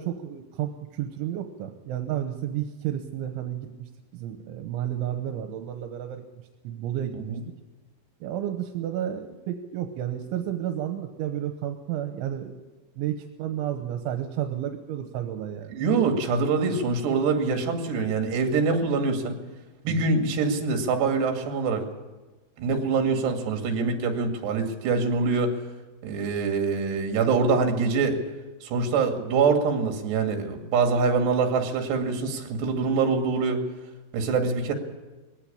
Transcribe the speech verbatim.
Çok kamp kültürüm yok da. Yani daha öncesinde bir iki keresinde hani gitmiştik bizim e, mahallede abiler vardı. Onlarla beraber gitmiştik. Bir Bolu'ya Hı hı. gitmiştik. Ya onun dışında da pek yok yani. İstersen biraz anlat ya böyle kampa yani ne ekipman lazım ya. Sadece çadırla bitmiyordur tabii olay yani. Yok, çadırla değil, sonuçta orada da bir yaşam sürüyorsun. Yani evde ne kullanıyorsan bir gün içerisinde sabah öğle akşam olarak ne kullanıyorsan sonuçta yemek yapıyorsun, tuvalet ihtiyacın oluyor. Ee, ya da orada hani gece sonuçta doğa ortamındasın, yani bazı hayvanlarla karşılaşabiliyorsun, sıkıntılı durumlar olduğu oluyor. Mesela biz bir kere